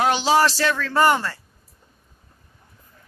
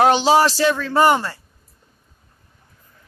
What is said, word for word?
or a loss every moment.